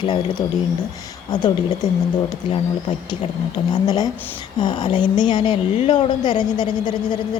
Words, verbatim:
ലെവലിൽ തൊടിയുണ്ട്. ആ തൊടിയുടെ തെങ്ങിൻ തോട്ടത്തിലാണ് അവൾ പറ്റി കിടന്നത് കേട്ടോ. ഞാൻ ഇന്നലെ അല്ല ഇന്ന് ഞാൻ എല്ലായിടും തിരഞ്ഞ് തിരഞ്ഞ് തിരഞ്ഞ് തിരഞ്ഞ്